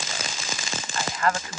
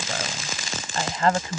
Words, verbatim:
I have a